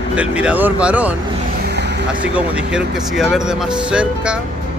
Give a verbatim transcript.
del Mirador Barón, así como dijeron que se iba a ver de más cerca